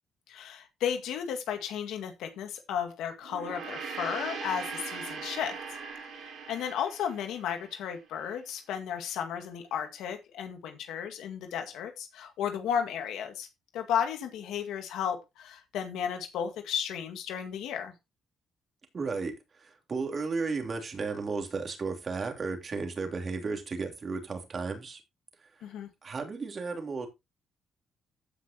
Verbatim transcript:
They do this by changing the thickness of their color of their fur as the seasons shift. And then also, many migratory birds spend their summers in the Arctic and winters in the deserts or the warm areas. Their bodies and behaviors help them manage both extremes during the year. Right. Well, earlier you mentioned animals that store fat or change their behaviors to get through tough times. Mhm. How do these animals